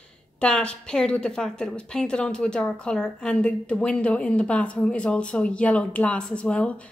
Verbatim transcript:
that, paired with the fact that it was painted onto a dark colour, and the, the window in the bathroom is also yellow glass as well.